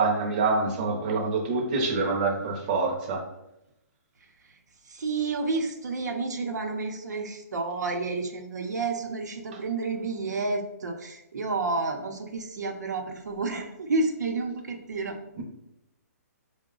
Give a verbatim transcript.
A Milano ne stanno parlando tutti e ci devo andare per forza. Sì, ho visto degli amici che mi hanno messo le storie dicendo yes, sono riuscita a prendere il biglietto. Io non so chi sia, però per favore mi spieghi un pochettino.